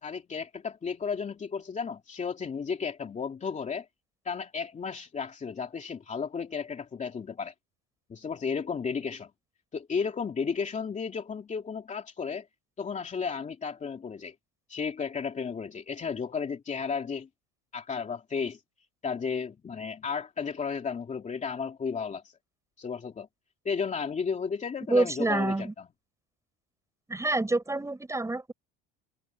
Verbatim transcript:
তার এই ক্যারেক্টারটা প্লে করার জন্য কি করছে জানো, সে হচ্ছে নিজেকে একটা বদ্ধ ঘরে টানা এক মাস রাখছিল যাতে সে ভালো করে ক্যারেক্টারটা ফুটায় তুলতে পারে। বুঝতে পারছো, এরকম ডেডিকেশন। তো এইরকম ডেডিকেশন দিয়ে যখন কেউ কোনো কাজ করে তখন আসলে আমি তার প্রেমে পড়ে যাই, সেই ক্যারেক্টারটা প্রেমে পড়ে যাই। এছাড়া জোকারের যে চেহারার যে আকার বা ফেস, তার যে মানে আর্টটা যে করা হয়েছে তার মুখের উপরে, এটা আমার খুবই ভালো লাগছে। বুঝতে পারছো তো? এই জন্য আমি যদি হইতে চাইতাম তাহলে আমি জোকার হতে চাইতাম। হ্যাঁ, জোকার মুভিটা আমার